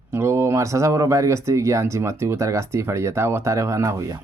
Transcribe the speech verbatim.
ও মার চাচা বড় বাইরে গেছে গিয়ে আনছি মাতি তার গাছ থেকে ফাড়ি যায় তাও তারে না হইয়া